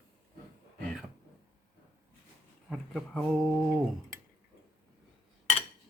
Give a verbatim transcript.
นี่ครับผัดกะเพรา